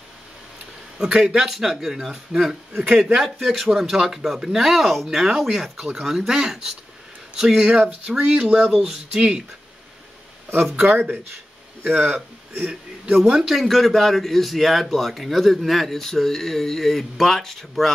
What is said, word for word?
Okay, that's not good enough. No, okay, that fixed what I'm talking about. But now, now we have to click on Advanced. So you have three levels deep of garbage. Uh, it, the one thing good about it is the ad blocking. Other than that, it's a, a, a botched browser.